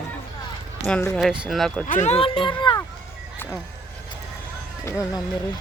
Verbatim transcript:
అండి గైస్ ఇందాక వచ్చిండ్రు ఇదిగోండి అందరూ